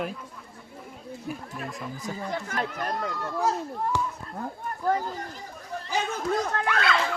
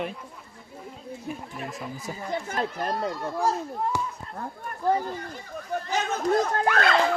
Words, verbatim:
Yung isang isa.